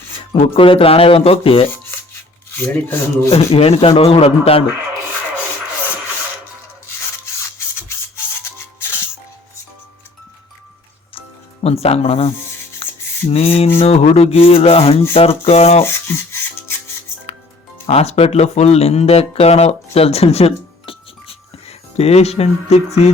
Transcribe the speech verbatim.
ಮುಕ್ಕುಳಿ ಹತ್ರ ಆನೆ ಅಂತ ಹೋಗ್ತೀವಿ, ಏಣಿ ತಗೊಂಡು ಏಣಿ ತಗೊಂಡು ಹೋಗ್ಬಿಡು, ಅದನ್ನ ತಗೊಂಡು ಒಂದು ಸಾಂಗ್ ಮಾಡೋಣ. ನೀನು ಹುಡುಗಿರ ಹಂಟರ್ ಕಣೋ, ಹಾಸ್ಪಿಟ್ಲು ಫುಲ್ ಹಿಂದೆ ಕಣೋ, ಚಲ್ ಚಲ್ ಚಲ್ ಪೇಷಂಟ್